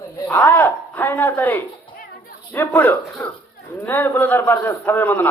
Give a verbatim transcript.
అయినా సరే ఇప్పుడు నేను కుల దర్బార్ సమయం